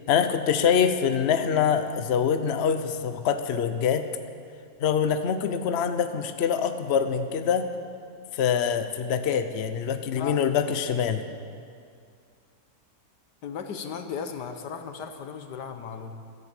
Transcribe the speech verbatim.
انا كنت شايف ان احنا زودنا قوي في الصفقات في الوينجات، رغم انك ممكن يكون عندك مشكلة اكبر من كده في في الباكات، يعني الباك اليمين اه والباك الشمال. الباك الشمال دي ازمه بصراحه، انا مش عارف هو ليه مش بيلعب معلول.